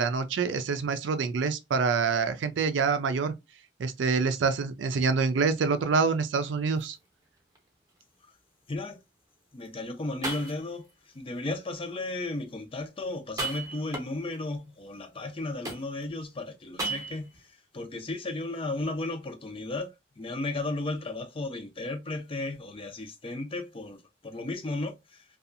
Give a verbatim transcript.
la noche. Este es maestro de inglés para gente ya mayor. Este, le estás enseñando inglés del otro lado en Estados Unidos. Mira, me cayó como anillo al dedo. Deberías pasarle mi contacto o pasarme tú el número o la página de alguno de ellos para que lo cheque. Porque sí, sería una, una buena oportunidad. Me han negado luego el trabajo de intérprete o de asistente por, por lo mismo, ¿no?